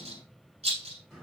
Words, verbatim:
(no speech)